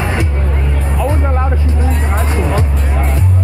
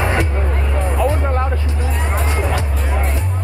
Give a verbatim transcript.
I wasn't allowed to shoot